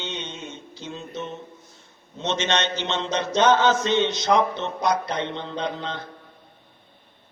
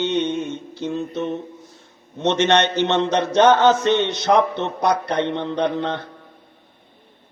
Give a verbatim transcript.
কিন্তু মদিনায় ইমানদার যা আছে সব তো পাক্কা ইমানদার না।